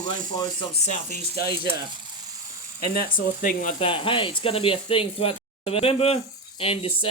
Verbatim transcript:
rainforests of Southeast Asia and that sort of thing like that. Hey, it's going to be a thing throughout November and December.